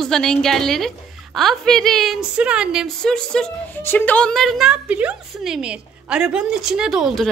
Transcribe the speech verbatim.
engelleri. Aferin. Sür annem, sür sür. Şimdi onları ne yap biliyor musun Emir? Arabanın içine doldur.